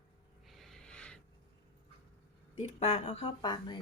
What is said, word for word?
ติดปากเอาเข้าปากหน่อย